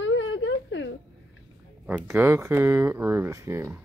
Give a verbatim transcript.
A Goku Rubik's Cube.